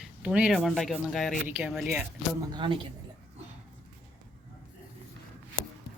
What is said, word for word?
തുണിയുടെ മണ്ടയ്ക്കൊന്നും കയറിയിരിക്കാൻ വലിയ ഇതൊന്നും കാണിക്കുന്നില്ല.